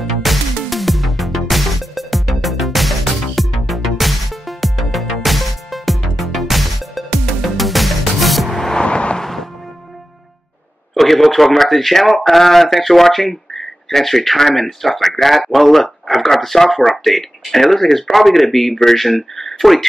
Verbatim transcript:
Okay folks, welcome back to the channel. Uh, thanks for watching. Thanks for your time and stuff like that. Well look, I've got the software update and it looks like it's probably going to be version forty-two